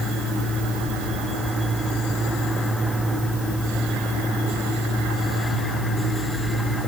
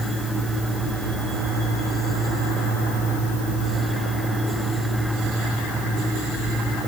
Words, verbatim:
(no speech)